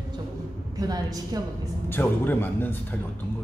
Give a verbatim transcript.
좀 변화를 시켜보겠습니다. 제 얼굴에 맞는 스타일이 어떤 거예요?